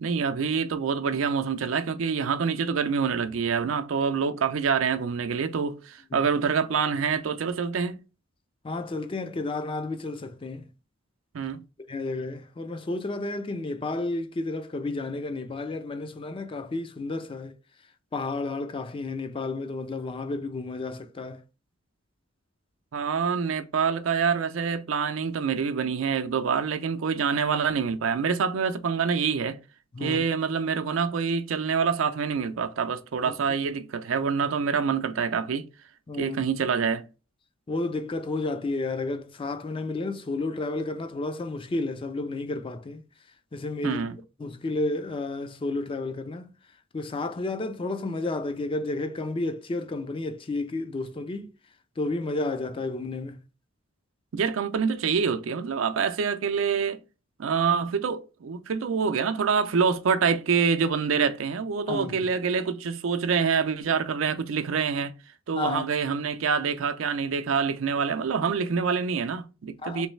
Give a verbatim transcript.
नहीं, अभी तो बहुत बढ़िया मौसम चल रहा है, क्योंकि यहाँ तो नीचे तो गर्मी होने लगी है अब ना, तो अब लोग काफ़ी जा रहे हैं घूमने के लिए, तो अगर उधर का प्लान है तो चलो चलते हैं। हाँ चलते हैं यार, केदारनाथ भी चल सकते हैं। हम्म। बढ़िया जगह है। और मैं सोच रहा था यार कि नेपाल की तरफ कभी जाने का। नेपाल यार मैंने सुना ना काफ़ी सुंदर सा है। पहाड़ वहाड़ काफ़ी हैं नेपाल में, तो मतलब वहाँ पे भी घूमा जा सकता है। हाँ, नेपाल का यार वैसे प्लानिंग तो मेरी भी बनी है एक दो बार, लेकिन कोई जाने वाला नहीं मिल पाया मेरे साथ में। वैसे पंगा ना यही है हम्म। कि मतलब मेरे को ना कोई चलने वाला साथ में नहीं मिल पाता, बस थोड़ा सा ये दिक्कत है, वरना तो मेरा मन करता है काफ़ी कि हम्म। कहीं चला जाए। वो तो दिक्कत हो जाती है यार, अगर साथ में ना मिले ना, सोलो ट्रैवल करना थोड़ा सा मुश्किल है, सब लोग नहीं कर पाते हैं। जैसे मेरे लिए हम्म। मुश्किल है सोलो ट्रैवल करना। तो साथ हो जाता है तो थोड़ा सा मज़ा आता है, कि अगर जगह कम भी अच्छी है और कंपनी अच्छी है कि दोस्तों की, तो भी मज़ा आ जाता है घूमने में। यार कंपनी तो चाहिए ही होती है, मतलब आप ऐसे अकेले आ, फिर तो फिर तो वो हो गया ना, थोड़ा फिलोसफर टाइप के जो बंदे रहते हैं वो तो हाँ अकेले अकेले कुछ सोच रहे हैं, विचार कर रहे हैं, कुछ लिख रहे हैं। तो हाँ वहां गए, हमने क्या देखा क्या नहीं देखा, लिखने वाले मतलब हम लिखने वाले नहीं है ना, दिक्कत हाँ। ये